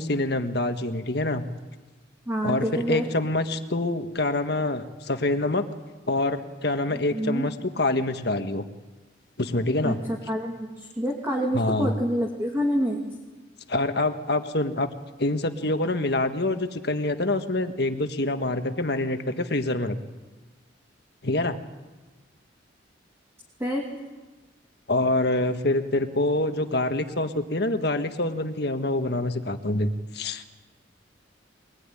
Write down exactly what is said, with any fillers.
Synonym, दालचीनी, ठीक है ना। हाँ और फिर ठीक है। एक चम्मच तू क्या नाम है सफेद नमक, और क्या नाम है एक हम्म, चम्मच तू काली मिर्च डालियो उसमें, ठीक है ना। अच्छा काली मिर्च, यार काली मिर्च तो बहुत गंदी हाँ। लगती है खाने में। और अब अब सुन, अब इन सब चीजों को ना मिला दियो, और जो चिकन लिया था ना उसमें एक दो चीरा मार करके मैरिनेट करके फ्रीजर में रख, ठीक है ना। फिर? और फिर तेरे को जो गार्लिक सॉस होती है ना, जो गार्लिक सॉस बनती है, मैं वो बनाना सिखाता हूँ देख।